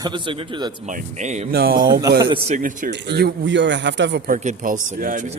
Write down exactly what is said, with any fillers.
I have a signature that's my name. No, not but a signature. For... You we have to have a Parkade Pals signature. Yeah,